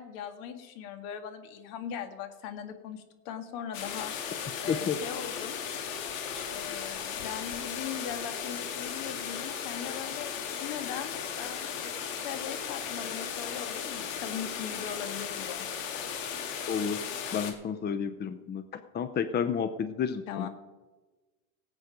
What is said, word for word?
yazmayı düşünüyorum. Böyle bana bir ilham geldi. Bak senden de konuştuktan sonra daha e, şey oldu. E, ben bizim yazarlarımızı yazıyorum. Sen de böyle düşünmeden sadece farkında bunu söylüyorsun. Kitabın içinde olabilir diye. Olur. Ben sana söyleyebilirim bunu. Tamam, tekrar muhabbet ederiz. Tamam.